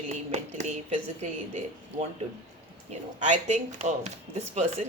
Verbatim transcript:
mentally, physically, they want to, you know, I think uh, this person